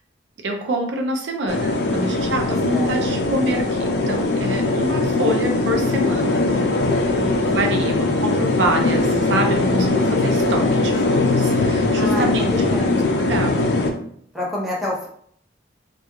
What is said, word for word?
Eu compro na semana. Quando a gente: "Ah, tô com vontade de comer aqui", então é uma folha por semana. Não varia, eu não compro várias, sabe, eu não consigo fazer estoque de folhas, Ai, que justamente para não legal. estragar. Pra comer até o f